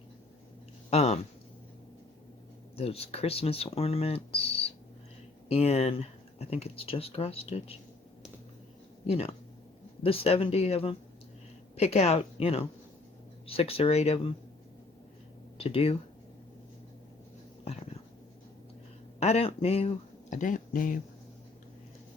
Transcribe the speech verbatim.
um, those Christmas ornaments in, I think it's just cross stitch. You know, the seventy of them. Pick out, you know, six or eight of them to do. I don't know. I don't know. I don't know.